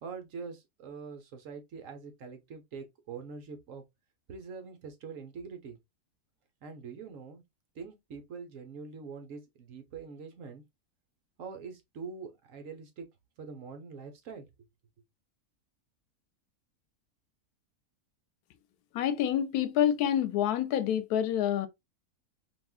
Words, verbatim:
or just uh, society as a collective take ownership of preserving festival integrity? And do you know, think people genuinely want this deeper engagement, or is too idealistic for the modern lifestyle? I think people can want the deeper uh,